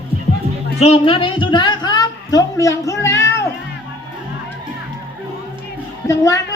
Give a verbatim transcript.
สองนาทีสุดท้ายครับธงเหลืองขึ้นแล้วจังหวะ